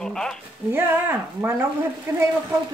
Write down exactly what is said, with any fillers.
Oh, acht? Ja, maar dan heb ik een hele grote